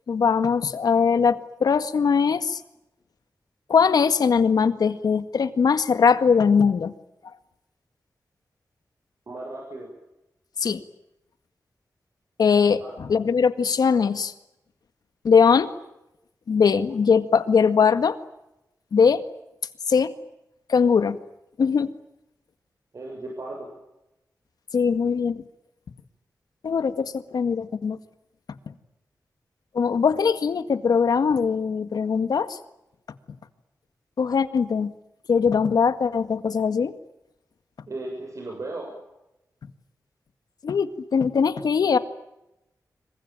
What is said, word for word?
Vamos, a ver, la próxima es, ¿cuál es el animal terrestre más rápido del mundo? Más rápido. Sí. Eh, la primera opción es león, B, guepardo, D, C, canguro. El guepardo. Sí, muy bien. Seguro estoy sorprendida con vos. Como vos tenés aquí en este programa de preguntas, tu gente que ayuda un plata, estas cosas así. Eh, que si lo veo. Sí, ten, tenés que ir.